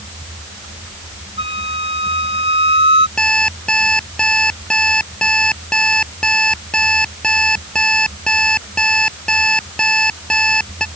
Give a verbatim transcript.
(no speech)